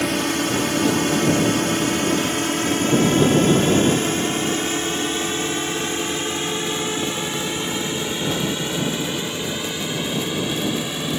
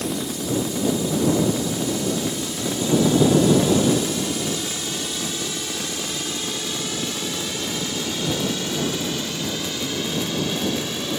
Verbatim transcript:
(no speech)